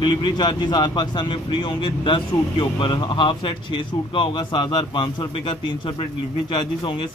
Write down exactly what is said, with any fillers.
Delivery charges are Pakistan में free होंगे दस सूट के ऊपर। हाफ सेट छः सूट का होगा सात हज़ार पाँच सौ रुपये का, तीन सौ रुपये डिलीवरी चार्जेस होंगे।